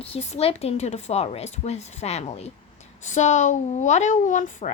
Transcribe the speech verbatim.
he slipped into the forest with his family. So, what do you want from